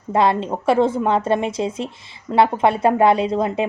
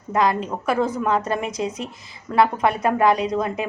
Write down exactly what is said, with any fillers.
దాన్ని ఒక్కరోజు మాత్రమే చేసి నాకు ఫలితం రాలేదు అంటే